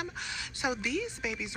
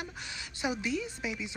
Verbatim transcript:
So these babies